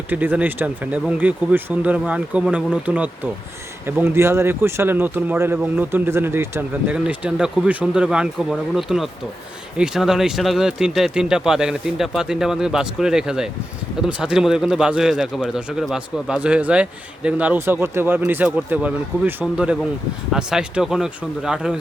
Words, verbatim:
একটি design stand fan এবং কি খুবই সুন্দর এবং আনকমন এবং নতুনত্ব এবং দুই হাজার একুশ সালের নতুন মডেল এবং নতুন ডিজাইনের স্ট্যান্ড ফ্যান। দেখেন স্ট্যান্ডটা খুবই সুন্দর এবং আনকমন এবং নতুনত্ব। এই স্ট্যান্ডটা দেখেন স্ট্যান্ডটা তিনটা তিনটা পা দেখেন তিনটা পা তিনটা পা বাস করে রেখে যায় একদম ছাতির মধ্যে কিন্তু বাজু হয়ে যায় একেবারে দর্শকের বাস বাজু হয়ে যায়। এটা কিন্তু আরও উঁচা করতে পারবেন নিচাও করতে পারবেন, খুবই সুন্দর এবং আর সাইজটাও অনেক সুন্দর। আঠারো